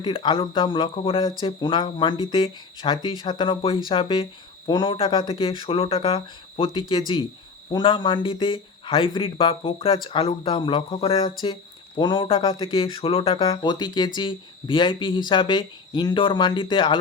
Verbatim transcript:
টির আলুর দাম লক্ষ্য করা যাচ্ছে পুনা মান্ডিতে সাঁত্রিশ সাতানব্বই হিসাবে পনেরো টাকা থেকে ষোলো টাকা প্রতি কেজি। পুনা মান্ডিতে হাইব্রিড বা পোকরাজ আলুর দাম লক্ষ্য করা যাচ্ছে পনেরো টাকা থেকে ষোলো টাকা প্রতি কেজি। ভিআইপি হিসাবে ইনডোর মান্ডিতে আলু